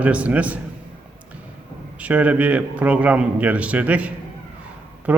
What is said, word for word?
Bilirsiniz. Şöyle bir program geliştirdik.